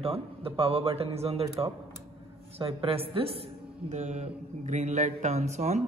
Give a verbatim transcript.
on. The power button is on the top, so I press this, the green light turns on.